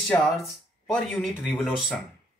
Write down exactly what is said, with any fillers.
charge per unit revolution.